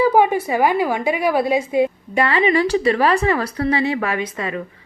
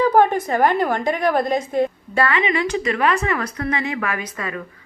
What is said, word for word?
పాటు శవాన్ని ఒంటరిగా వదిలేస్తే దాని నుంచి దుర్వాసన వస్తుందని భావిస్తారు.